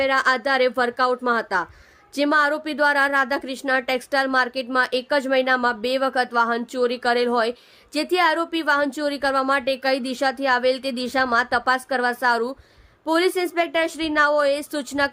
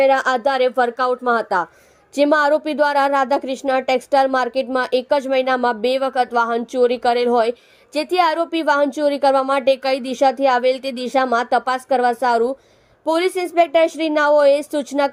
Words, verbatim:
આધારે વર્કઆઉટમાં હતા, જેમાં આરોપી દ્વારા રાધાકૃષ્ણ ટેક્સટાઇલ માર્કેટમાં એક જ મહિનામાં બે વખત વાહન ચોરી કરેલ હોય, જેથી આરોપી વાહન ચોરી કરવા માટે કઈ દિશાથી આવેલ તે દિશામાં તપાસ કરવા સારું પોલીસ ઇન્સ્પેક્ટર શ્રી નાઓએ સૂચના